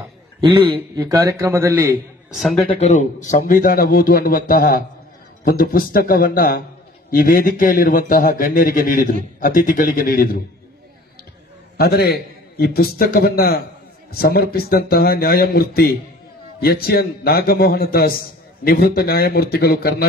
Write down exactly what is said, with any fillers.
ಇಲ್ಲಿ ಈ ಕಾರ್ಯಕ್ರಮದಲ್ಲಿ ಸಂಘಟಕರು ಸಂವಿಧಾನ ಓದು ಅನ್ನುವಂತಹ ಒಂದು ಪುಸ್ತಕವನ್ನ ಈ ವೇದಿಕೆಯಲ್ಲಿರುವಂತಹ ಗಣ್ಯರಿಗೆ ನೀಡಿದ್ರು, ಅತಿಥಿಗಳಿಗೆ ನೀಡಿದ್ರು. ಆದರೆ ಈ ಪುಸ್ತಕವನ್ನ ಸಮರ್ಪಿಸಿದಂತಹ ನ್ಯಾಯಮೂರ್ತಿ ಎಚ್ ಎನ್ ನಾಗಮೋಹನ ದಾಸ್, ನಿವೃತ್ತ ನ್ಯಾಯಮೂರ್ತಿಗಳು, ಕರ್ನಾಟಕ